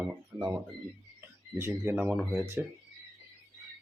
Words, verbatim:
Machine থেকে নামানো হয়েছে।